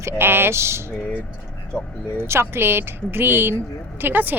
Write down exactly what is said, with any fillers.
Ash, red, chocolate, chocolate, green, ঠিক আছে।